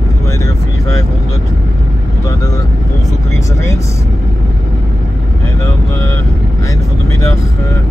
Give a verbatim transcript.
Kilometer vierhonderd, vijfhonderd tot aan de Poolse-Oekraïnse grens. En dan uh, einde van de middag uh,